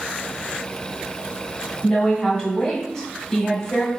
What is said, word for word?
Knowing how to wait, he had fair